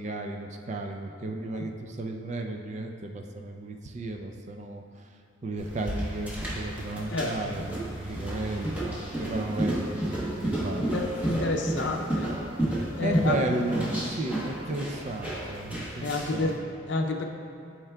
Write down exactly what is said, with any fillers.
Cari, non scarichi, perché prima che tu stavi in treno, logicamente passano le pulizie, passano quelli del carico che devono mangiare, interessante. È bello, sì, interessante. E anche per, anche per